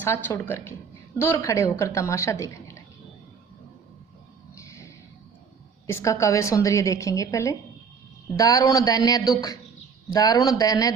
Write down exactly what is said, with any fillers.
साथ छोड़ करके दूर खड़े होकर तमाशा देखने लगे। इसका काव्य सौंदर्य देखेंगे पहले। दारुण दैन्य दुख, दारुण दैन्य